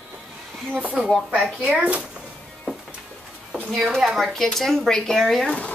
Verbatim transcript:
And if we walk back here, here we have our kitchen break area.